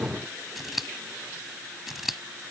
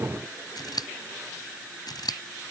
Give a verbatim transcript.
(no speech)